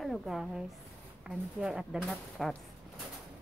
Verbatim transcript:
Hello guys, I'm here at the Nut Cuts.